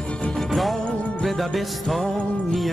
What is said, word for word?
راه به دبستانی